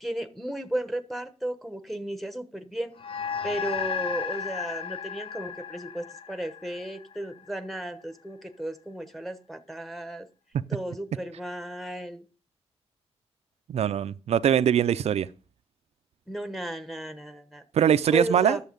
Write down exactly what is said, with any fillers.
tiene muy buen reparto, como que inicia súper bien, pero, o sea, no tenían como que presupuestos para efectos, o sea, nada, entonces como que todo es como hecho a las patadas, todo súper mal. No, no, no te vende bien la historia. No, nada, nada, nada, nada. ¿Pero la historia Pues, es o sea, mala?